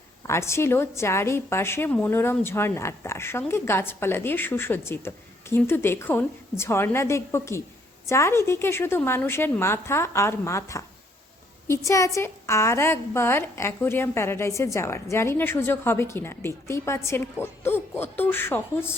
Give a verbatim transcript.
আর ছিল চারিপাশে মনোরম ঝর্ণা, তার সঙ্গে গাছপালা দিয়ে সুসজ্জিত। কিন্তু দেখুন, ঝর্ণা দেখব কি, চারিদিকে শুধু মানুষের মাথা আর মাথা। ইচ্ছা আছে আর একবার অ্যাকোয়ারিয়াম প্যারাডাইসে যাওয়ার, জানি না সুযোগ হবে কিনা। দেখতেই পাচ্ছেন কত কত সহজ